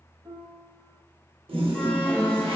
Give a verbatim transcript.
(no speech)